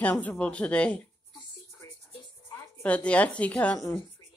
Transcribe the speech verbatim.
comfortable today, but the OxyContin